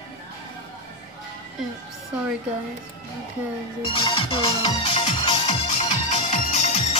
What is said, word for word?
Oops, sorry guys, because it was so long.